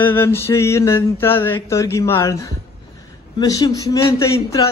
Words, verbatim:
Avem și în intrada Hector Guimard. Mas simplesmente a entrada